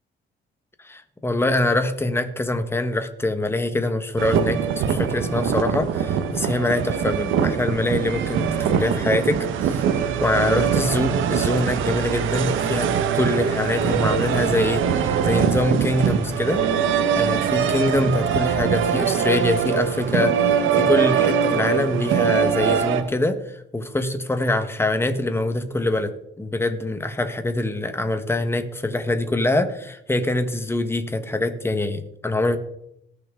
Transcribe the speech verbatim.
والله انا رحت هناك كذا مكان، رحت ملاهي كده مشهوره أوي هناك بس مش فاكر اسمها بصراحه. بس هي ملاهي تحفه، من احلى الملاهي اللي ممكن تدخليها في حياتك. ورحت الزو الزو هناك جميله جدا، فيها كل الحيوانات، هم عاملينها زي ايه، زي نظام كينجدمز كده. آه، في الكينجدم بتاعت كل حاجه، في استراليا، في افريكا، في كل حته في العالم ليها زي زون كده. وتخش تتفرج على الحيوانات اللي موجوده في كل بلد. بجد من احلى الحاجات اللي عملتها هناك في الرحله دي كلها، هي كانت الزو دي. كانت حاجات يعني انا عمري